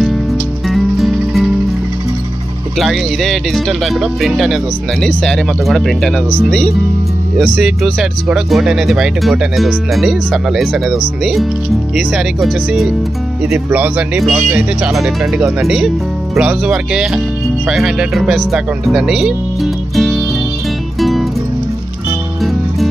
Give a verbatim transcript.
ఇట్లాగే ఇదే డిజిటల్ టైప్లో ప్రింట్ అనేది వస్తుందండి. శారీ మొత్తం కూడా ప్రింట్ అనేది వస్తుంది. వచ్చి టూ సైడ్స్ కూడా గోట్ అనేది వైట్ గోట్ అనేది వస్తుందండి. సన్న లేస్ అనేది వస్తుంది. ఈ శారీకి వచ్చేసి ఇది బ్లౌజ్ అండి. బ్లౌజ్ అయితే చాలా డిఫరెంట్గా ఉందండి. బ్లౌజ్ వరకే ఫైవ్ హండ్రెడ్ రూపీస్ దాకా ఉంటుందండి.